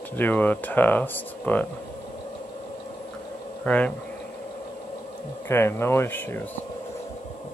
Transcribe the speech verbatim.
to do a test, but right? Okay, no issues.